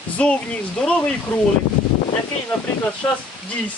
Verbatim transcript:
зовні здоровий кролик, який, наприклад, зараз дійсно